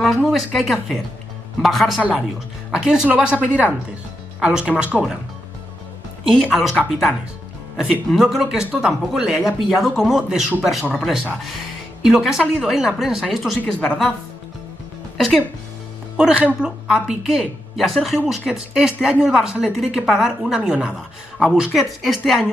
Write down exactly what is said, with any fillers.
las nubes, ¿qué hay que hacer? Bajar salarios. ¿A quién se lo vas a pedir antes? A los que más cobran. Y a los capitanes. Es decir, no creo que esto tampoco le haya pillado como de súper sorpresa. Y lo que ha salido en la prensa, y esto sí que es verdad, es que, por ejemplo, a Piqué y a Sergio Busquets este año el Barça le tiene que pagar una millonada. A Busquets este año